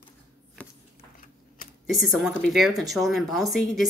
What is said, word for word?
This is someone could be very controlling and bossy. This